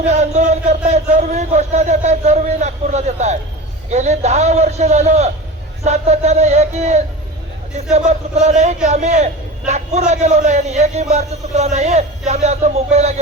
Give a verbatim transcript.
आंदोलन करताय, जरुरी घोषणा देताय, जरुरी नागपूरला देताय. गेली दहा वर्ष झालं सातत्याने एकही डिसेंबर चुकला नाही की आम्ही नागपूरला गेलो नाही आणि एकही मार्च चुकला नाही की आम्ही असं मुंबईला